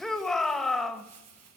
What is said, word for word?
Hooah!